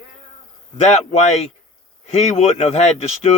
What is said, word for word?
That way, he wouldn't have had to stood